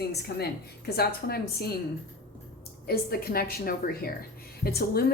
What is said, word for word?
things come in, because that's what I'm seeing is the connection over here. It's illuminating.